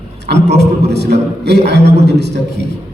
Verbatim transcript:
আমি প্রশ্ন করেছিলাম এই আয়নাগর জিনিসটা কি।